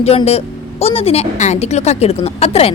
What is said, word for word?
ജോണ്ട് ഒന്നതിനെ antique look ആക്കി എടുക്കുന്നു അത്ര